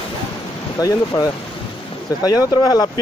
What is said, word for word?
Se está yendo para... Se está yendo otra vez a la pie.